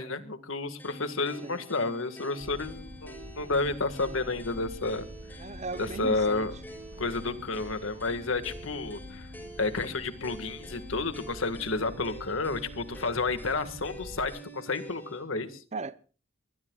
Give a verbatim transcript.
né? O que os professores mostravam. E os professores não devem estar sabendo ainda dessa, é, é dessa coisa do Canva, né? Mas é tipo, é questão de plugins e tudo, tu consegue utilizar pelo Canva. Tipo, tu fazer uma interação do site, tu consegue pelo Canva, é isso? Cara,